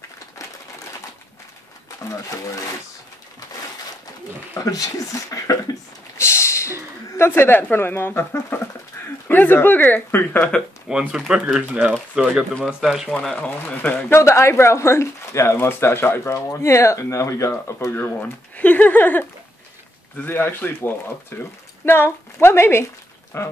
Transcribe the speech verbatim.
I'm not sure what it is. Oh, Jesus Christ. Don't say that in front of my mom. He has got, a booger. We got ones with boogers now. So I got the mustache one at home. And then I got, no, the eyebrow one. Yeah, the mustache eyebrow one. Yeah. And now we got a booger one. Does he actually blow up too? No. Well, maybe.